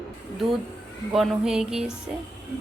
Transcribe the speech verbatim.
দুধ ঘন হয়ে গিয়েছে।